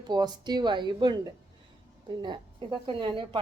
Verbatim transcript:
Positive വൈബുണ്ട്. പിന്നെ ഇതൊക്കെ ഞാൻ